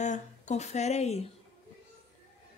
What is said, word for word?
Confere aí.